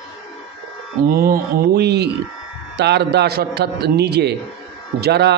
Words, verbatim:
মুই তার দাস অর্থাৎ নিজে যারা